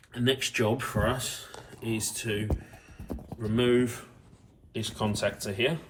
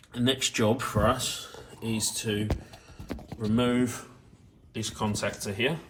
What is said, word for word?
The next job for us is to remove this contactor here.